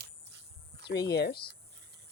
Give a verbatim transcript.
Three years.